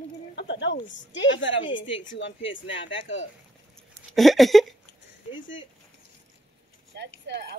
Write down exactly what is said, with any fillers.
I thought that was stick. I thought that was a stick too. I'm pissed now. Back up. Is it? That's uh.